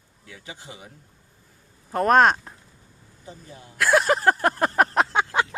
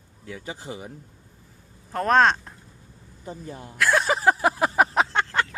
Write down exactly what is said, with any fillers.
เดี๋ยวจะเขินเพราะว่าต้นยา